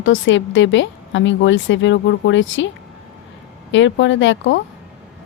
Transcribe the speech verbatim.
তো শেপ দেবে আমি গোল শেপের ওপর করেছি। এরপরে দেখো